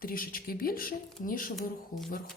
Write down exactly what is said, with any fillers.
трішечки більший, ніж вверху. Вверху